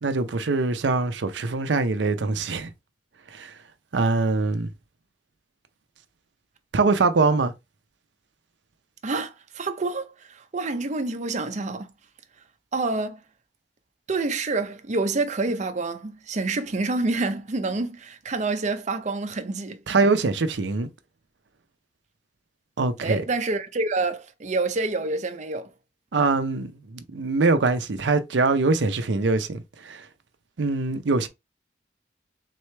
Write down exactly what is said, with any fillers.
那就不是像手持风扇一类的东西。嗯，它会发光吗？啊，发光？哇，你这个问题我想一下啊，呃，对，是有些可以发光，显示屏上面能看到一些发光的痕迹。它有显示屏哎，，OK。但是这个有些有，有些没有。嗯，没有关系，它只要有显示屏就行。嗯，有